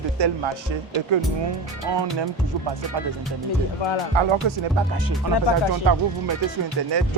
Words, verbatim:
de tel marché et que nous, on aime toujours passer par des intermédiaires. Voilà. Alors que ce n'est pas caché. On appelle ça Jonta. Vous vous mettez sur Internet,